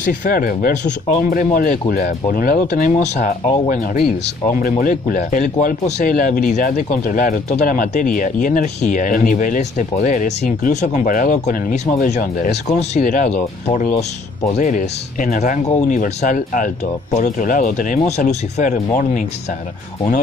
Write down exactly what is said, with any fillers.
Lucifer versus Hombre Molécula. Por un lado tenemos a Owen Reeves, Hombre Molécula, el cual posee la habilidad de controlar toda la materia y energía en niveles de poderes, incluso comparado con el mismo Beyonder. Es considerado por los poderes en rango universal alto. Por otro lado tenemos a Lucifer Morningstar, uno